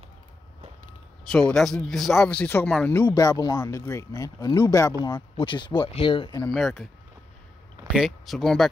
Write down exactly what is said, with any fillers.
So that's this is obviously talking about a new Babylon the Great, man. A new Babylon, which is what? Here in America. Okay, so going back